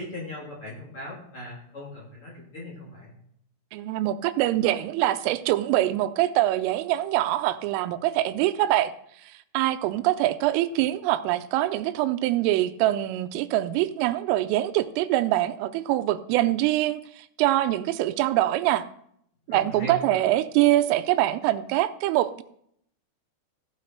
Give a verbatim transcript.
Cho nhau qua bản thông báo mà không cần phải nói trực tiếp hay không bạn? À, một cách đơn giản là sẽ chuẩn bị một cái tờ giấy nhắn nhỏ hoặc là một cái thẻ viết đó bạn. Ai cũng có thể có ý kiến hoặc là có những cái thông tin gì cần chỉ cần viết ngắn rồi dán trực tiếp lên bảng ở cái khu vực dành riêng cho những cái sự trao đổi nè. Bạn cũng có Hay. thể chia sẻ cái bảng thành các cái mục